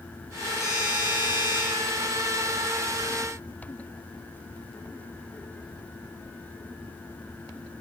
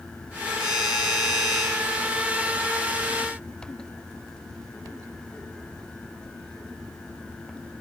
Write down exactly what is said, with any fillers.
(no speech)